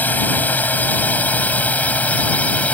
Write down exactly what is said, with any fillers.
(no speech)